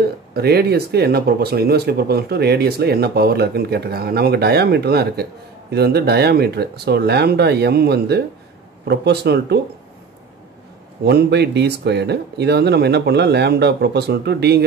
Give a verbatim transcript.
ரேடியஸ்க்கு என்ன proportional, inversely proportional to ரேடியஸில் என்ன பவரில் இருக்குன்னு கேட்டிருக்காங்க. நமக்கு டயாமீட்டர் தான் இருக்குது, இது வந்து டயாமீட்ரு. ஸோ லேம்டா எம் வந்து proportional to one by D squared. இதை வந்து நம்ம என்ன பண்ணலாம், லேம்டா ப்ரொபோஷனல் டு டிங்க